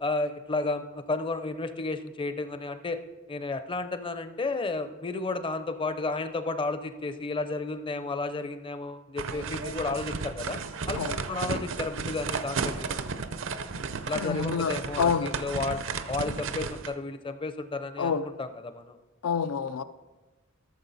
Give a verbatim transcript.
ఆహ్, ఇట్లాగా కనుగొ ఇన్వెస్టిగేషన్ చేయడం గాని అంటే నేను ఎట్లా అంటున్నానంటే, మీరు గూడా దాంతో పాటుగా ఆయనతో పాటు ఆలోచించేసి ఇలా జరిగిందేమో, అలా జరిగిందేమో అని జెప్పేసి మీరు గూడా ఆలోచిస్తారు కదా! అలా మీరెప్పుడైనా ఆలోచించారా ముందుగానే దాంట్లోకి? ఇలా అవునా! జరిగుంటదేమో అవును. దీంట్లో వా వాళ్ళు చంపేసుంటారు, వీళ్ళు చంపేసుంటారని అవును. అనుకుంటాం కదా మనం. అవునవును.